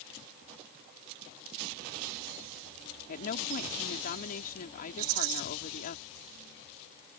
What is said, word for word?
At no point can the domination of either partner over the other